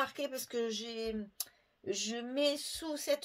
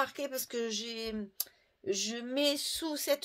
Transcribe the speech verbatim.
remarqué parce que j'ai, je mets sous cette